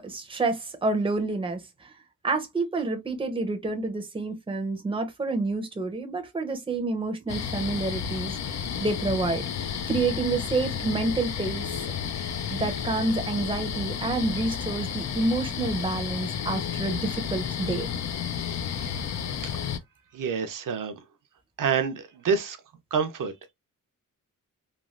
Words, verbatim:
stress, or loneliness. As people repeatedly return to the same films, not for a new story, but for the same emotional familiarities they provide, creating a safe mental pace that calms anxiety and restores the emotional balance after a difficult day. Yes, um, and this comfort